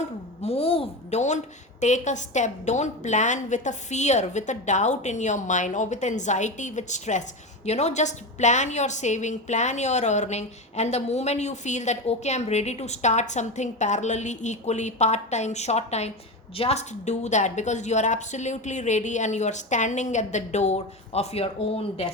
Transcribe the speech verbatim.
move, don't take a step, don't plan with a fear, with a doubt in your mind, or with anxiety, with stress. You know, just plan your saving, plan your earning, and the moment you feel that, okay, I'm ready to start something parallelly, equally, part-time, short-time, just do that, because you are absolutely ready and you are standing at the door of your own destiny.